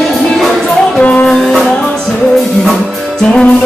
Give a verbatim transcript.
don't know what I'll say. You don't know.